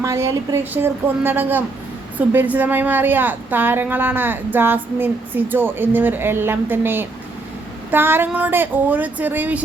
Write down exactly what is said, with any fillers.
മലയാളി പ്രേക്ഷകർക്ക് ഒന്നടങ്കം സുപരിചിതമായി മാറിയ താരങ്ങളാണ് ജാസ്മിൻ, സിജോ എന്നിവർ എല്ലാം തന്നെ. താരങ്ങളുടെ ഓരോ ചെറിയ